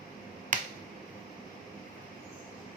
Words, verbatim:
(no speech)